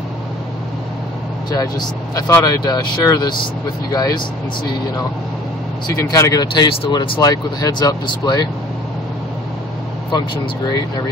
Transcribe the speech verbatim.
Yeah, I just I thought I'd uh, share this with you guys and see, you know, so you can kind of get a taste of what it's like with a heads-up display. Functions great and everything.